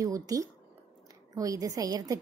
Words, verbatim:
ஊற்றி இது செய்யறதுக்கு